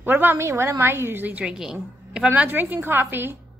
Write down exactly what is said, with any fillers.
What about me? What am I usually drinking? If I'm not drinking coffee,